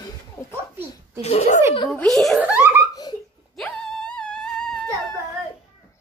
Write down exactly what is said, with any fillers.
Puppy. Did you just say boobies?